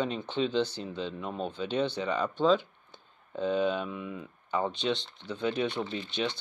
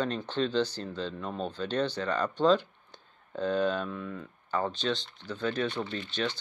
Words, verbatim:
don't include this in the normal videos that I upload. Um, I'll just the videos will be just